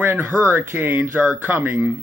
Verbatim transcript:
when hurricanes are coming.